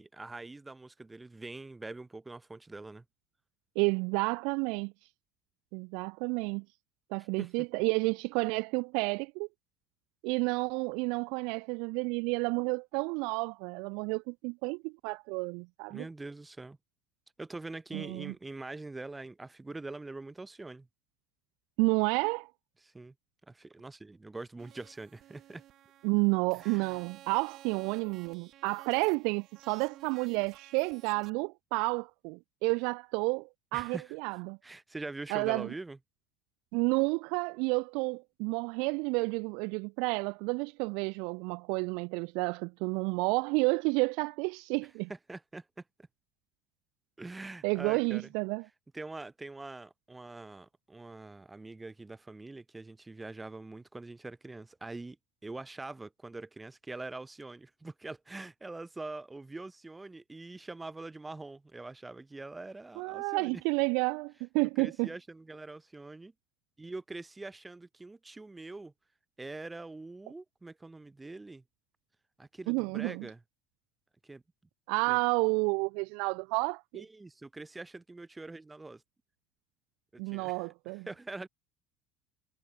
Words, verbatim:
a raiz da música dele vem, bebe um pouco na fonte dela, né? Exatamente, exatamente. Tu acredita? E a gente conhece o Péricles e não, e não conhece a Javeline. E ela morreu tão nova, ela morreu com cinquenta e quatro anos, sabe? Meu Deus do céu. Eu tô vendo aqui em, em imagens dela, a figura dela me lembra muito a Alcione. Não é? Sim. A fi... Nossa, eu gosto muito de Alcione. No, não, Alcione, menino, a presença só dessa mulher chegar no palco, eu já tô arrepiada. Você já viu o show ela... dela ao vivo? Nunca, e eu tô morrendo de medo. Eu digo, eu digo pra ela, toda vez que eu vejo alguma coisa, uma entrevista dela, eu falo, tu não morre antes de eu te assistir. Egoísta, ah, né? Tem uma, tem uma, uma, uma amiga aqui da família que a gente viajava muito quando a gente era criança. Aí eu achava, quando eu era criança, que ela era Alcione, porque ela, ela só ouvia Alcione e chamava ela de Marrom. Eu achava que ela era Alcione. Ai, que legal! Eu cresci achando que ela era Alcione e eu cresci achando que um tio meu era o... Como é que é o nome dele? Aquele do Brega. Que é... Ah, o Reginaldo Rossi? Isso, eu cresci achando que meu tio era o Reginaldo Rossi. Eu tinha... Nossa. Eu era